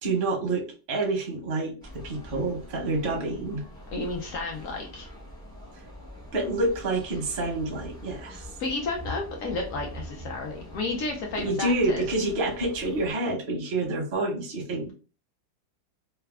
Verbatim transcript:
do not look anything like the people that they're dubbing. What you mean sound like? But look like and sound like, yes. But you don't know what they look like necessarily. I mean, you do if they're famous actors. You do, because you get a picture in your head when you hear their voice. You think,